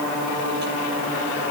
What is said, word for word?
(no speech)